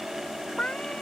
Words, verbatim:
(no speech)